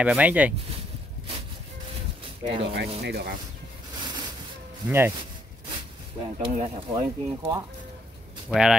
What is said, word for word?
bài mấy chi? Này được này, này được không? Gì? Trong ra học hỏi khó. Què đây.